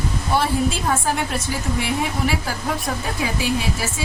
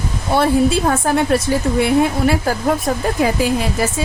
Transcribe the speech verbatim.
और हिंदी भाषा में प्रचलित हुए हैं उन्हें तद्भव शब्द कहते हैं। जैसे